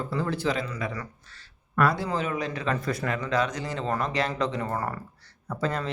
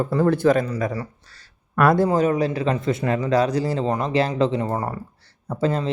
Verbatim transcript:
ഒന്ന് വിളിച്ച് പറയുന്നുണ്ടായിരുന്നു. ആദ്യം മുതലുള്ള എൻ്റെ ഒരു കൺഫ്യൂഷനായിരുന്നു, ഡാർജിലിങ്ങിന് പോകണോ ഗാങ്ടോക്കിന് പോകണോ എന്ന്. അപ്പോൾ ഞാൻ